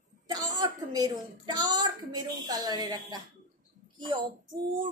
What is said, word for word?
dark maroon dark maroon কালারের একটা কি অপূর্ব